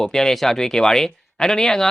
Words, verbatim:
ကိုပြန်လည်ရှာတွေ့ခဲ့ပါတယ်။အန်တိုနီယာ